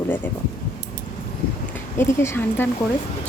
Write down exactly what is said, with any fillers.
তুলে দেব। এদিকে স্নান টান করে